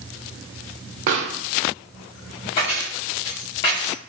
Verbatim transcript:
(no speech)